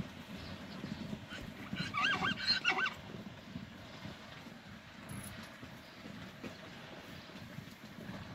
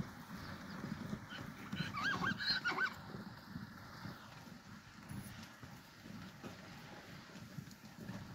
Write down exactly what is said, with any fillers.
(no speech)